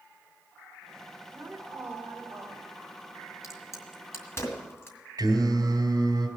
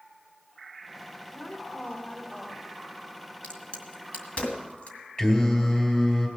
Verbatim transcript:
Do